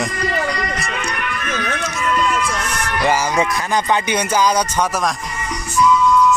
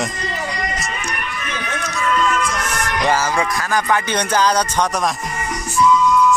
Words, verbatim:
हाम्रो खाना पार्टी हुन्छ आज छतमा।